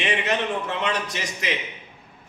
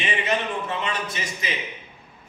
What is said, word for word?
నేను కానీ నువ్వు ప్రమాణం చేస్తే